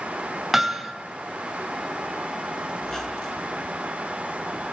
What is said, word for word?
(no speech)